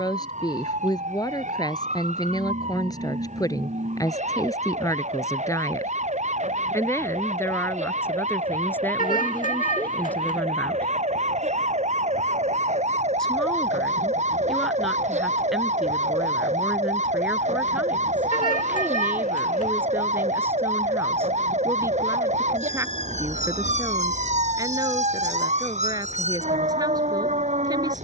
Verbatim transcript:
roast beef with watercress and vanilla cornstarch pudding as tasty articles of diet. And then there are lots of other things that wouldn't even fit into the runabout. Small garden, you ought not to have to empty the boiler more than three or four times. Any neighbor who is building a stone house will be glad to contract with you for the stones, and those that are left over after he has had his house built can be